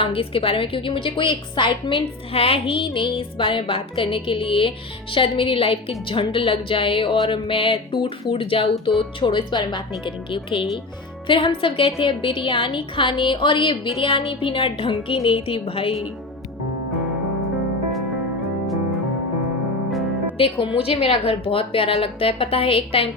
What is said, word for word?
इसके बारे में, क्योंकि मुझे कोई एक्साइटमेंट है ही नहीं इस बारे में बात करने के लिए। शायद मेरी लाइफ की झंड लग जाए और मैं टूट फूट जाऊँ, तो छोड़ो, इस बारे में बात नहीं करेंगे, ओके। फिर हम सब गए थे बिरयानी खाने, और ये बिरयानी भी ना ढंग की नहीं थी भाई। देखो, मुझे मेरा घर बहुत प्यारा लगता है, पता है एक टाइम